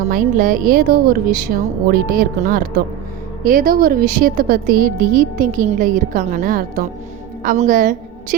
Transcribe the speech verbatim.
மைண்டில் ஏதோ ஒரு விஷயம் ஓடிட்டே இருக்குன்னு அர்த்தம். ஏதோ ஒரு விஷயத்தை பற்றி டீப் திங்கிங்கில் இருக்காங்கன்னு அர்த்தம். அவங்க